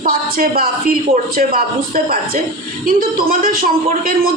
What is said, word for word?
পাচ্ছে বা ফিল করছে বা বুঝতে পারছে, কিন্তু তোমাদের সম্পর্কের মধ্যে